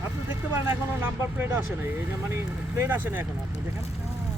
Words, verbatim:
আপনি দেখতে পারেন এখনো নাম্বার প্লেট আসে নাই, এই যে মানে প্লেট আসে না এখনো, আপনি দেখেন।